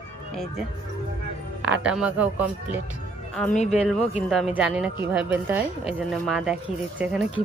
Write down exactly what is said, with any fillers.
এই যে আটা মাখাও কমপ্লিট। আমি বেলবো কিন্তু আমি জানি না কিভাবে বেলতে হয়, ওই জন্য মা দেখিয়ে দিচ্ছে এখানে কি